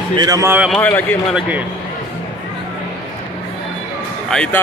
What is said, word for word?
Sí, Mira, sí. Vamos a ver, vamos a ver aquí, vamos a ver aquí. Ahí está.